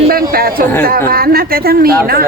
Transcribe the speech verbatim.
เบิ่งตาชมตาหวานนะแต่ทั้งนี้เนาะ